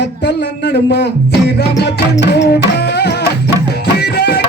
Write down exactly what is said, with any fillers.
భక్తలన్నడుమా శ్రీరామచంద్రుడా